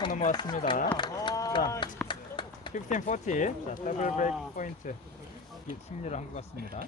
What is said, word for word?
넘어왔습니다. 자, 십오 사십. 자, 더블 브레이크 포인트 승리를 한 것 같습니다.